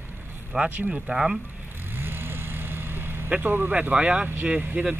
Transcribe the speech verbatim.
Tlačím ju tam. Preto robíme dvaja, že jeden